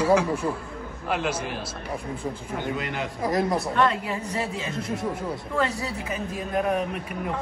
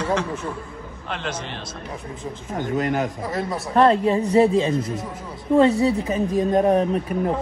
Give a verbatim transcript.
غنوا شوف الله زوينه صح زوينه غير المصاري ها هي زادي عندي شو شو شو زادك عندي انا راه ما كنا